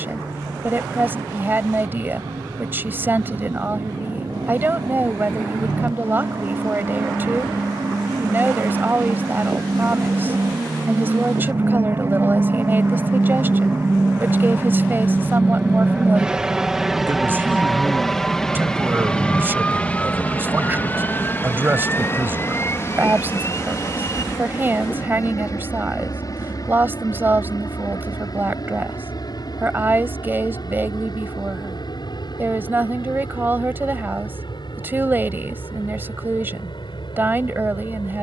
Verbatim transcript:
but at present he had an idea, which she scented in all her being. I don't know whether you would come to Lockleigh for a day or two. You know there's always that old promise. And his lordship colored a little as he made this suggestion, which gave his face somewhat more familiar. It was he who, temporarily recipient of his functions, addressed the prisoner. For absence of purpose. Her hands, hanging at her sides, lost themselves in the folds of her black dress. Her eyes gazed vaguely before her. There was nothing to recall her to the house. The two ladies, in their seclusion, dined early and had